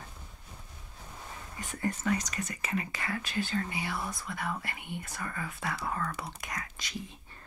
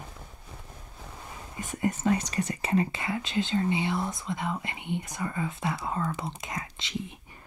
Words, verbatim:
It's, it's nice because it kind of catches your nails without any sort of that horrible catchy